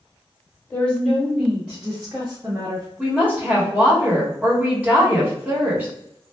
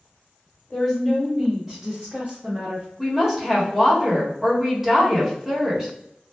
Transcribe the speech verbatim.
There is no need to discuss the matter. We must have water, or we die of thirst.